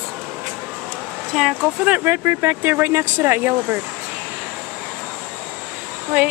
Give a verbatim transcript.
Tanner, go for that red bird back there right next to that yellow bird. Wait.